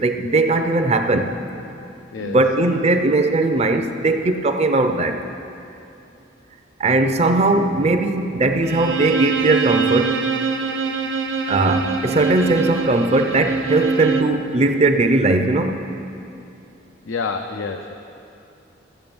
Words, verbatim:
Like they can't even happen. Yes. But in their imaginary minds, they keep talking about that. And somehow, maybe that is how they get their comfort, uh, a certain sense of comfort that helps them to live their daily life, you know? Yeah, yes.